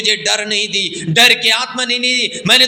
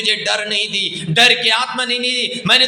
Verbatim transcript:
मुझे डर नहीं दी, डर की आत्मा नहीं दी, मैंने